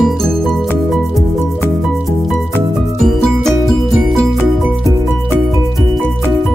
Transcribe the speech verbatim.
(no speech)